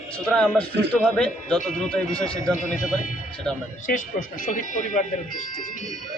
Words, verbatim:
সুতরাং আমরা সুষ্ঠুভাবে যত দ্রুত এই বিষয়ে সিদ্ধান্ত নিতে পারি সেটা আমরা। শেষ প্রশ্ন শহীদ পরিবারদের উদ্দেশ্যে।